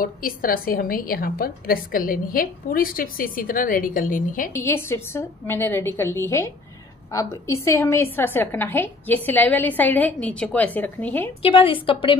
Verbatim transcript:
और इस तरह से हमें यहाँ पर प्रेस कर लेनी है। पूरी स्ट्रिप्स इसी तरह रेडी कर लेनी है। ये स्ट्रिप्स मैंने रेडी कर ली है। अब इसे हमें इस तरह से रखना है। ये सिलाई वाली साइड है, नीचे को ऐसे रखनी है। इसके बाद इस कपड़े